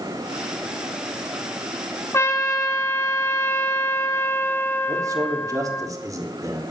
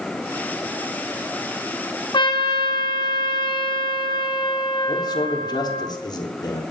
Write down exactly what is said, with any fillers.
What sort of justice is it then?